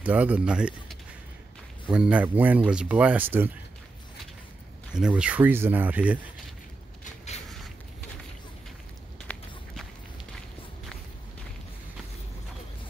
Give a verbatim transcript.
The other night when that wind was blasting and it was freezing out here,